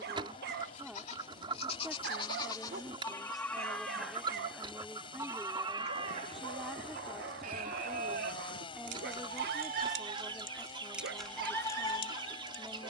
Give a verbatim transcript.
But, suspecting that in any case Anna would have written a merely friendly letter, she allowed her thoughts to run freely, and the Reversion of People was an excellent one of its kind. Many